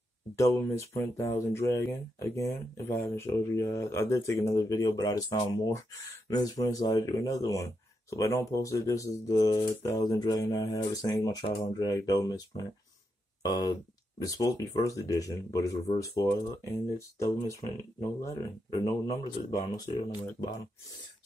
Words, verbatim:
double misprint Thousand Dragon again, if I haven't showed you guys. I did take another video, but I just found more misprints, so I do another one. So if I don't post it, this is the Thousand Dragon I have. It's saying my Childhood Drag double misprint. Uh, it's supposed to be first edition, but it's reverse foil, and it's double misprint, no lettering. There are no numbers at the bottom, no serial number at the bottom.